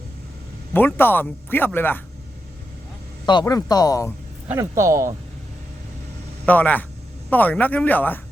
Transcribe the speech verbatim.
บุญต่อเพียบเลยป่ะต่อพวกน้ำต่อข้าน้ำต่อต่อแหละต่ออย่างนักยังเหลียววะ